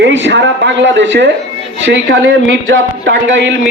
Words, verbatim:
এই সারা বাংলাদেশে সেইখানে মির্জা টাঙ্গাইল